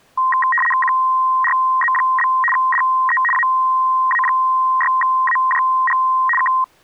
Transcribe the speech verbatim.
(no speech)